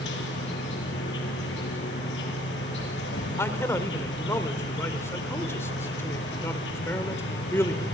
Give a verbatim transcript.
I cannot even acknowledge the right of psychologists to conduct experiments with really